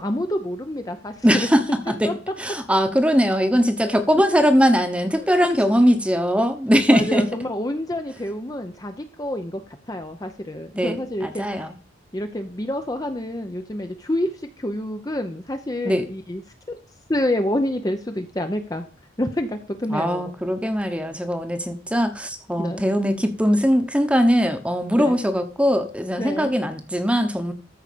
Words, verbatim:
아무도 모릅니다, 사실. 네. 아, 그러네요. 이건 진짜 겪어본 사람만 아는 특별한 경험이죠. 네. 맞아요. 정말 온전히 배움은 자기 거인 것 같아요, 사실은. 네, 사실 이렇게, 맞아요. 이렇게 밀어서 하는 요즘에 이제 주입식 교육은 사실 네. 이 스트레스의 원인이 될 수도 있지 않을까. 이런 생각도 드네요. 아, 그러게 말이에요. 제가 오늘 진짜 어, 네. 배움의 기쁨 순, 순간을 어, 물어보셔갖고 네. 생각이 났지만 정말